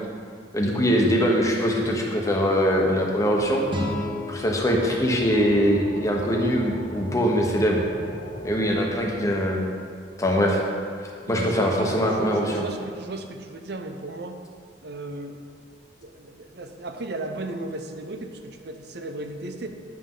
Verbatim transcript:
Bah, du coup, il y a ce débat que je suppose que toi tu préfères euh, la première option. Que ça soit être riche et, et inconnu ou pauvre mais célèbre. Et oui, il y en a plein qui. euh, Enfin bref. Moi je préfère forcément la première Je option. vois, ce que, je vois ce que tu veux dire, mais pour moi, euh, après il y a la bonne et mauvaise célébrité, puisque tu peux être célèbre et détesté.